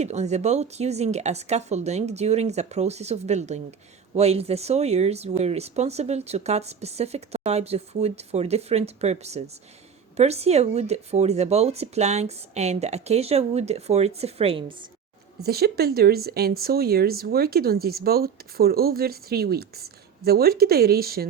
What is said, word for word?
on the boat using a scaffolding during the process of building, while the sawyers were responsible to cut specific types of wood for different purposes. Persea wood for the boat's planks and acacia wood for its frames. The shipbuilders and sawyers worked on this boat for over three weeks. The work duration